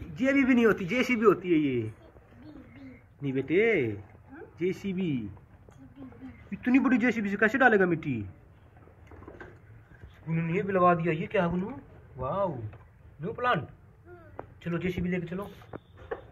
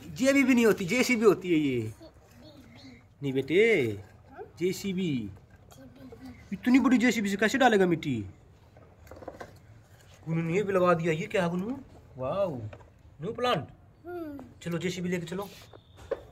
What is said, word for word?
जेबी भी नहीं होती, जेसीबी होती है ये। नहीं बेटे, जेसीबी। इतनी बड़ी जेसीबी से कैसे डालेगा मिट्टी? गुनू ने भी लगा दिया। ये क्या है गुनू? वाह, न्यू प्लांट। चलो जेसीबी लेके चलो।